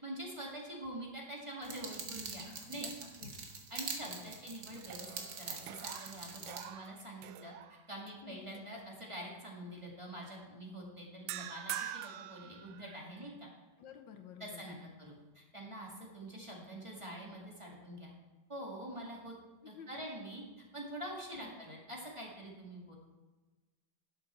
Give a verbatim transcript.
म्हणजे स्वतःची भूमिका त्याच्यामध्ये ओळखून घ्या नाही आणि शब्दाची निवड व्यवस्थित करा. जसं आता मी अगोदर तुम्हाला सांगितलं का मी पहिल्यांदा असं डायरेक्ट सांगून दिलं तर माझ्या मी होत नाही तर मी मला कशी लोक बोलले उद्धट आहे नाही का, बरोबर बरोबर. तसं नका करू. त्यांना असं तुमच्या शब्दांच्या जाळेमध्ये साडकून घ्या. हो मला होत करेन मी पण थोडा उशिरा करेन असं काहीतरी तुम्ही बोल